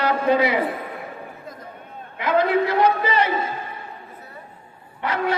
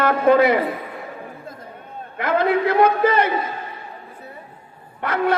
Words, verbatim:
করেন, কারণ ইতিমধ্যেই বাংলা